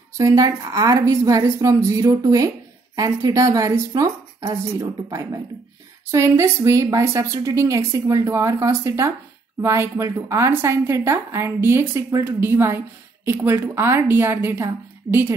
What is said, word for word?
So in that R varies from zero to A and theta varies from uh, zero to pi by two. So in this way, by substituting x equal to r cos theta, y equal to r sin theta and dx equal to dy equal to r dr theta d theta,